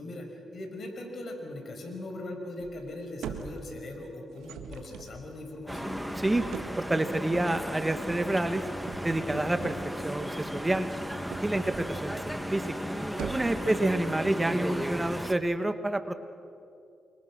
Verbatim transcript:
Mira, y depender tanto de la comunicación no verbal podría cambiar el desarrollo del cerebro o cómo procesamos la información. Sí, fortalecería áreas cerebrales dedicadas a la percepción sensorial y la interpretación de signos físicos. Algunas especies animales ya han evolucionado cerebros para